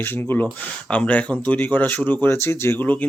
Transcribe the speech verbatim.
মেশিনগুলো আমরা এখন তৈরি করা শুরু করেছি, যেগুলো